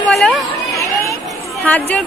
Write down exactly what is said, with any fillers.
বলো, হাত জোর